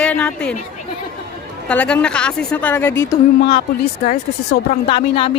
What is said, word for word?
natin. Talagang naka-assist na talaga dito yung mga pulis guys kasi sobrang dami namin.